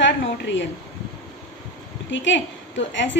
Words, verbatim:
Are not real. ठीक है, तो ऐसे